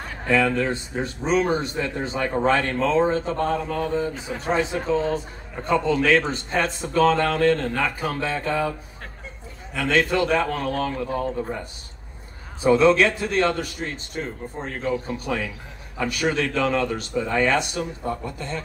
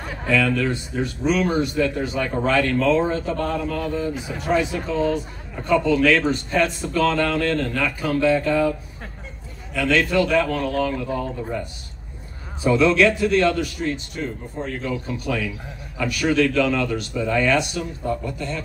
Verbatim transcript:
And there's there's rumors that there's like a riding mower at the bottom of it, and some tricycles. A couple of neighbors' pets have gone down in and not come back out. And they filled that one along with all the rest. So they'll get to the other streets too before you go complain. I'm sure they've done others, but I asked them about what the heck